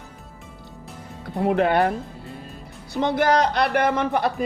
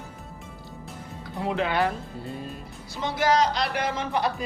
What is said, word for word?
kepemudaan. Hmm. Semoga ada manfaatnya